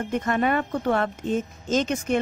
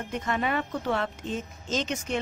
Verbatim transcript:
दिखाना है आपको तो आप एक एक स्केल